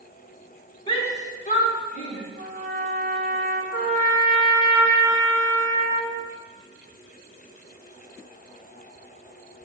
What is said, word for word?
(no speech)